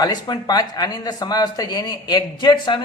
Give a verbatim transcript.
ચાલીસ પોઈન્ટ પાંચ આની અંદર સમાવેશ થાય છે એની એક્ઝેક્ટ સામે